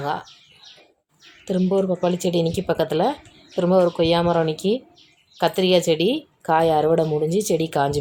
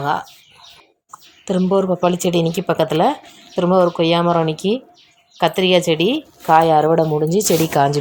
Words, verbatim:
திரும்ப ஒரு பப்பாளி செடி நிற்கி பக்கத்தில், திரும்ப ஒரு கொய்யா மரம் நிற்கி, கத்திரிக்காய் செடி காய் அறுவடை முடிஞ்சு செடி காஞ்சி